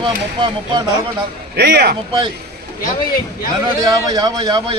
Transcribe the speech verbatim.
ముప్పై ముప్పై నలభై ముప్పై నలభై యాభై యాభై యాభై యాభై